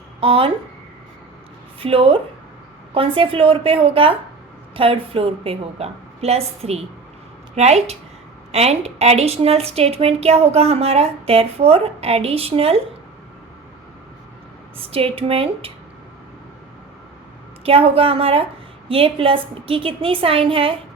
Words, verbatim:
On floor, कौन से floor पे होगा? थर्ड फ्लोर पे होगा, plus three, right. And additional statement क्या होगा हमारा? देयरफॉर एडिशनल स्टेटमेंट क्या होगा हमारा? ये प्लस की कितनी साइन है?